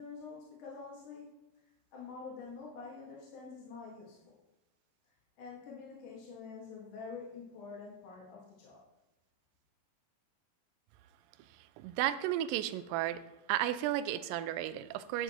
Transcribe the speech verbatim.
results, because honestly, a model that nobody understands is not useful. And communication is a very important part of the job. That communication part, I feel like it's underrated. Of course,